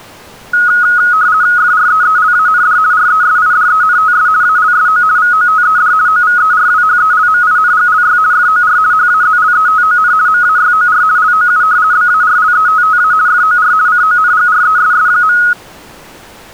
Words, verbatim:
(no speech)